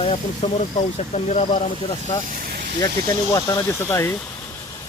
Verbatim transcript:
आपण समोरच पाहू शकता नीरा बारामती रस्ता या ठिकाणी वाहताना दिसत आहे.